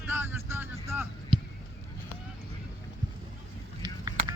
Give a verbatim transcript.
está, ya está, ya está.